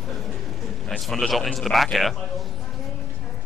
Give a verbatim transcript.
Nice thunder jolt into the back air.